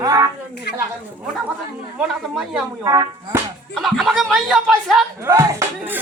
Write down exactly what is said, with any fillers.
আমাকে মাইয়া পাইছেন